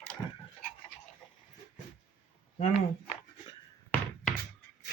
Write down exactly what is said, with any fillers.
Ano?